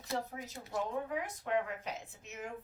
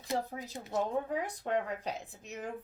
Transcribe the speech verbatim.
feel free to roll reverse wherever it fits. If you